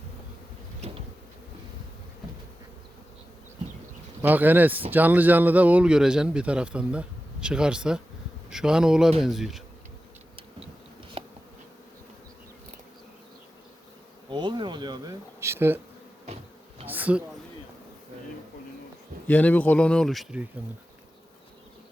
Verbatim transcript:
Bak Enes, canlı canlı da oğul göreceksin bir taraftan da. Çıkarsa. Şu an oğula benziyor. Oğul ne oluyor abi? İşte sı yeni bir koloni oluşturuyor kendine.